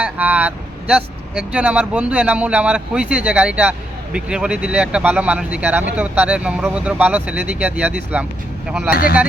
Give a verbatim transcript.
আর just একজন আমার বন্ধু এনামুল আমার কইছে যে গাড়িটা বিক্রি করে দিলে একটা ভালো মানুষ দিকে, আর আমি তো তার নম্রভদ্র ভালো ছেলে দিকে দিয়া দিছিলাম। এখন যে গাড়ি